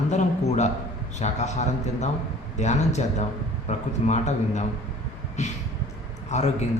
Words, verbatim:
అందరం కూడా శాకాహారం తిందాం, ధ్యానం చేద్దాం, ప్రకృతి మాట విందాం, ఆరోగ్యంగా